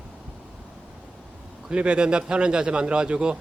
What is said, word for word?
클립해야 된다. 편한 자세 만들어가지고